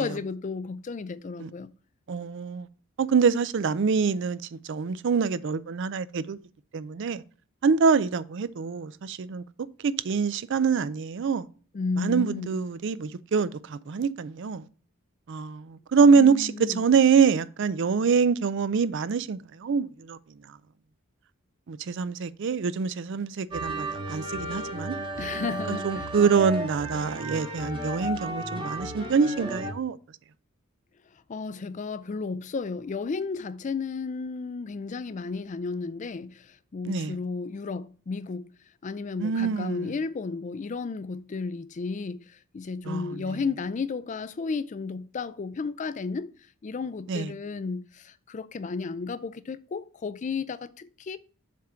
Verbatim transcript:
가지고 또 걱정이 음. 되더라고요. 어. 어 근데 사실 남미는 진짜 엄청나게 넓은 하나의 대륙이기 때문에 한 달이라고 해도 사실은 그렇게 긴 시간은 아니에요. 많은 음. 분들이 뭐 육 개월도 가고 하니깐요. 아 그러면 혹시 음. 그전에 약간 여행 경험이 많으신가요? 뭐 유럽이나 뭐 제삼 세계? 요즘은 제삼 세계란 말 안 쓰긴 하지만 약간 좀 그런 나라에 대한 여행 경험이 좀 많으신 편이신가요? 어떠세요? 아 제가 별로 없어요. 여행 자체는 굉장히 많이 다녔는데 뭐 네. 주로 유럽, 미국 아니면 뭐 가까운 음. 일본 뭐 이런 곳들이지 이제 좀 아 여행 네. 난이도가 소위 좀 높다고 평가되는 이런 네. 곳들은 그렇게 많이 안 가 보기도 했고 거기다가 특히